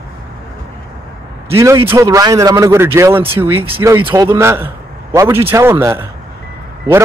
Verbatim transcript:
Do you know you told Ryan that I'm going to go to jail in two weeks? You know you told him that? Why would you tell him that? What